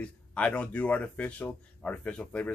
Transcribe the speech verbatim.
I don't do artificial, artificial flavors.